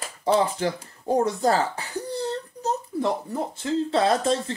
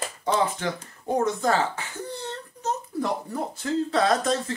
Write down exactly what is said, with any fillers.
after all of that. Not, not, not too bad. Don't forget